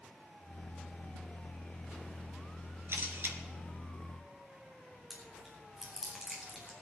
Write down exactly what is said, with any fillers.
(no speech)